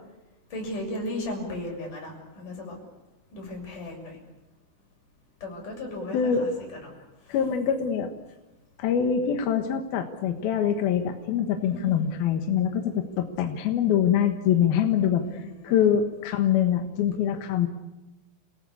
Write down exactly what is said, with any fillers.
เป็นเค้กเยลลี่แชมเปญอย่างนั้นอ่ะมันก็จะแบบดูแพงๆหน่อยแต่มันก็จะดูไม่ค่อยคลาสสิกอะเนาะคือมันก็จะมีแบบไอ้ที่เขาชอบจัดใส่แก้วเล็กๆอะที่มันจะเป็นขนมไทยใช่ไหมแล้วก็จะแบบตกแต่งให้มันดูน่ากินให้มันดูแบบคือคำหนึ่งอะกินทีละคำ